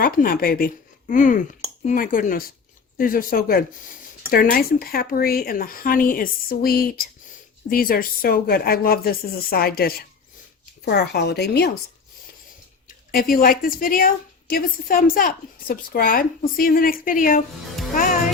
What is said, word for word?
dropping that baby. Mmm. Oh my goodness. These are so good. They're nice and peppery, and the honey is sweet. These are so good. I love this as a side dish for our holiday meals. If you like this video, give us a thumbs up. Subscribe. We'll see you in the next video. Bye.